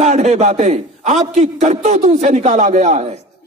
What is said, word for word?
साढ़े बातें आपकी करतूतों से निकाला गया है।